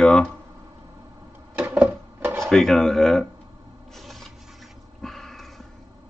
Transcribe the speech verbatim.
are. Speaking of that,